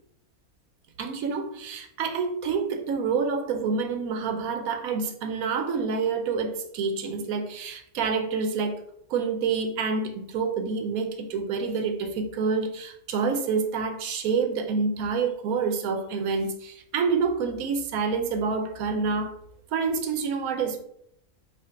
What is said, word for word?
And you know, I, I think that the role of the woman in Mahabharata adds another layer to its teachings. Like characters like Kunti and Draupadi make it very, very difficult choices that shape the entire course of events. And you know, Kunti's silence about Karna, for instance, you know what is